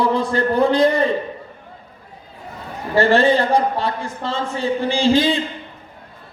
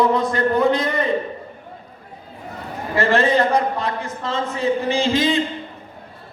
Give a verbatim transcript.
लोगों से बोलिए कि भाई अगर पाकिस्तान से इतनी ही